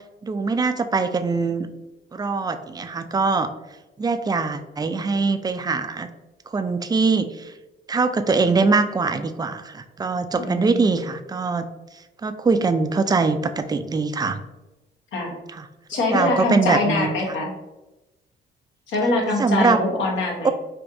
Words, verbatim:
ดูไม่น่าจะไปกันรอด อย่างเงี้ยค่ะ ก็แยกย้ายให้ไปหาคนที่เข้ากับตัวเองได้มากกว่าดีกว่าค่ะ ก็จบกันด้วยดีค่ะ ก็ ก็คุยกันเข้าใจปกติดีค่ะ ค่ะ ค่ะ ใช้เเวลาทก็เป็นำใจแบบนนานไหมคะ? ใช้เวลาทสำใจ หรับ move on นานไหม? โอ